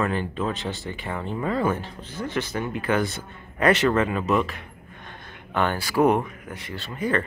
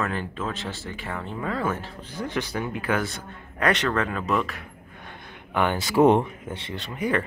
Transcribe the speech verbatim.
Born in Dorchester County, Maryland, which is interesting because I actually read in a book uh, in school that she was from here.